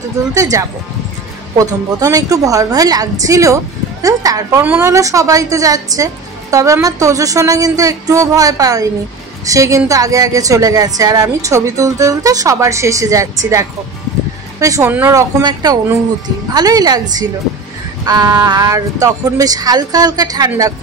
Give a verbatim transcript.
তুলতে যাব। প্রথম প্রথম একটু ভয় ভয় লাগছিল, তারপর মনে হলো সবাই তো যাচ্ছে। তবে আমার তোজো সোনা কিন্তু একটুও ভয় পায়নি, সে কিন্তু আগে আগে চলে গেছে, আর আমি ছবি তুলতে তুলতে সবার শেষে যাচ্ছি। দেখো বেশ অন্যরকম একটা অনুভূতি, ভালোই লাগছিল। আর তখন বেশ হালকা হালকা ঠান্ডা